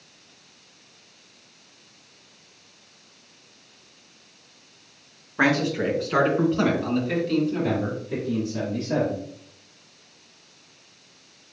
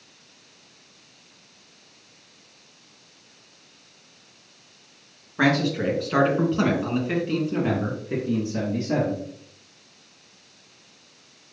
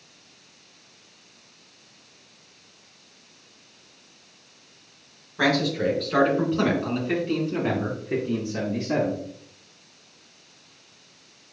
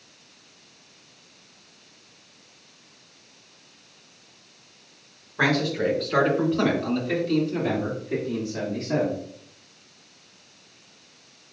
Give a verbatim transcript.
Francis Drake started from Plymouth on the fifteenth of November, fifteen seventy-seven.